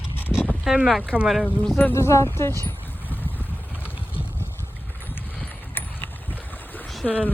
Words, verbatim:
Hemen kameramızı düzelttik. Şöyle.